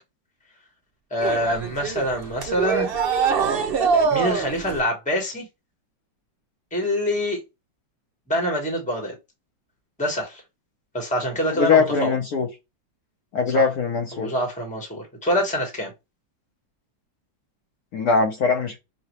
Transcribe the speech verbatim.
آه مثلا مثلا مين الخليفة العباسي اللي بنى مدينة بغداد؟ ده سهل، بس عشان كده أبو كده أنا جعفر متفوق. المنصور. أبو جعفر صح، أبو المنصور. جعفر المنصور. اتولد سنة كام؟ لا بصراحة مش